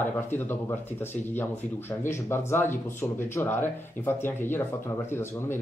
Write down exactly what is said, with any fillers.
partita dopo partita se gli diamo fiducia, invece Barzagli può solo peggiorare. Infatti anche ieri ha fatto una partita secondo me